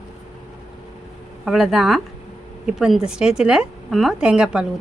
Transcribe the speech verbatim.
அவ்வளோதான். இப்போ இந்த ஸ்டேஜில் நம்ம தேங்காய் பால் ஊற்றணும்.